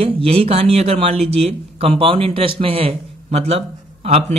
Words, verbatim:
यही कहानी अगर मान लीजिए कंपाउंड इंटरेस्ट में है, मतलब आपने